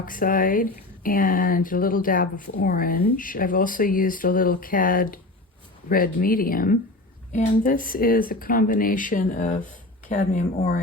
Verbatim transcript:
oxide and a little dab of orange. I've also used a little C A D red medium. And this is a combination of cadmium orange